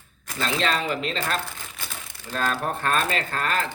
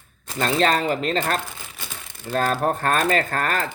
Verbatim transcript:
หนังยางแบบนี้นะครับเวลาพ่อค้าแม่ค้า